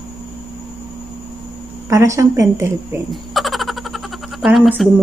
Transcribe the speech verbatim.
Para siyang pentel pen. Parang mas gumawa